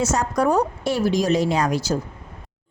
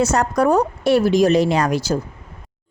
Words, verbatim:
સાફ કરવો એ વિડીયો લઈને આવી છું।